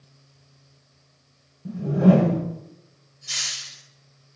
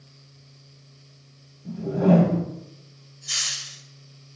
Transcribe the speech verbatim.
(no speech)